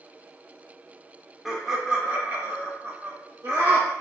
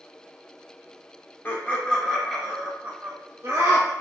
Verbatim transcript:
(no speech)